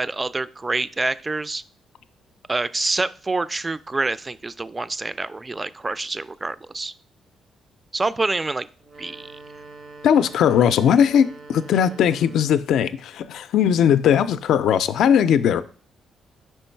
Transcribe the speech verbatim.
other great actors, uh, except for True Grit. I think is the one standout where he like crushes it regardless. So I'm putting him in like B. That was Kurt Russell. Why the heck did I think he was the Thing? He was in the Thing. That was Kurt Russell. How did I get there?